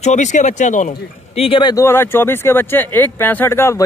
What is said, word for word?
चौबीस के बच्चे हैं दोनों। ठीक है भाई, दो हजार चौबीस के बच्चे, एक पैंसठ का